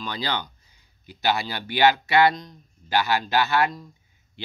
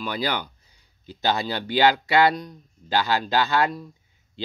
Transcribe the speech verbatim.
Namanya, kita hanya biarkan dahan-dahan